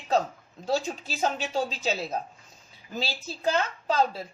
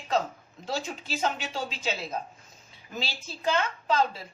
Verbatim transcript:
कम, दो चुटकी समझे तो भी चलेगा। मेथी का पाउडर